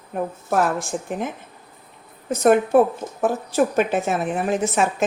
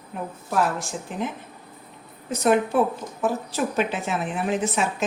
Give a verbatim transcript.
ഉപ്പ് ആവശ്യത്തിന്, സ്വല്പം ഉപ്പ്, കുറച്ച് ഉപ്പിട്ടാച്ചാൽ മതി. നമ്മളിത് ശർക്കര